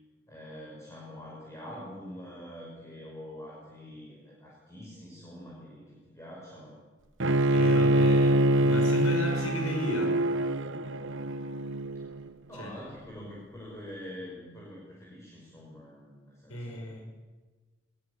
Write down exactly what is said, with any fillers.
ehm, diciamo altri album eh, che o altri, ehm, artisti insomma che che ti piacciono? E vabbè, ma sempre nella psichedelia. No, Cioè, anche quello che quello che quello che preferisci insomma, nel senso e